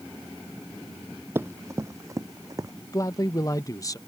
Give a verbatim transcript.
Gladly will I do so.